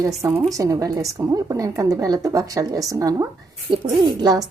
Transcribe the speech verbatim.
చేస్తాము శనగబ్యాలు వేసుకోము. ఇప్పుడు నేను కందిబ్యాలతో భక్షాలు చేస్తున్నాను. ఇప్పుడు ఈ గ్లాస్